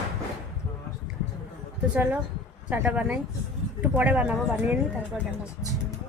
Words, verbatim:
তো চলো চাটা বানাই, একটু পরে বানাবো, বানিয়ে নিই তারপর দেখা হচ্ছে।